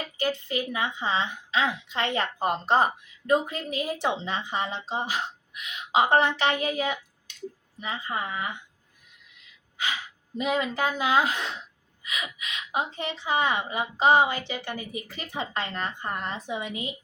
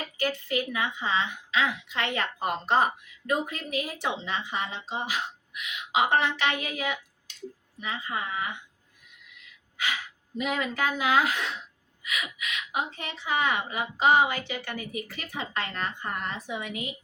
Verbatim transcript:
Get Fit นะคะอ่ะใครอยากผอมก็ดูคลิปนี้ให้จบนะคะแล้วก็ออกกำลังกายเยอะๆนะคะเหนื่อยเหมือนกันนะโอเคค่ะแล้วก็ไว้เจอกันในทีคลิปถัดไปนะคะสวัสดี